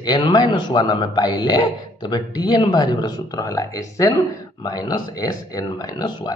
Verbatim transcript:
N minus one आम पाइले तेबे टी एन बाहर सूत्र है S N minus S N minus one